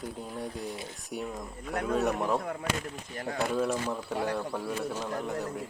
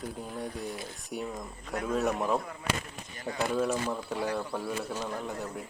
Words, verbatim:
பார்த்துக்கிட்டிங்கன்னா இது சீம கருவேல மரம். இந்த கருவேல மரத்தில் பல்வேலுக்கெல்லாம் நல்லது அப்படி